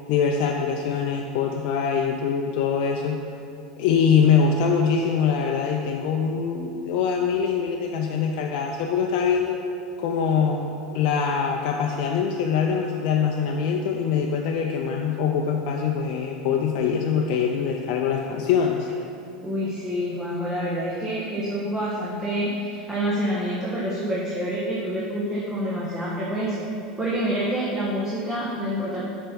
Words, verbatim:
diversas aplicaciones, Spotify, YouTube, todo eso. Y me gusta muchísimo, la verdad, y tengo un- o sea, miles y miles de canciones descargadas. Hace poco estaba viendo como la capacidad de mi celular de, almac- de almacenamiento y me di cuenta que el que más ocupa espacio pues es Spotify y eso porque ahí es donde descargo las canciones. Uy, sí, Juanjo, la verdad es que eso ocupa bastante almacenamiento, pero es súper chévere que tú lo escuches con demasiada frecuencia, porque mira que la música, lo importante